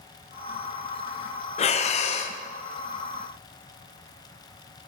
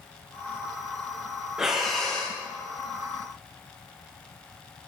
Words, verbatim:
(no speech)